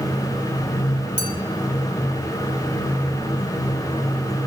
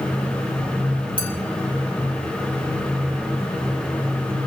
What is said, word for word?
(no speech)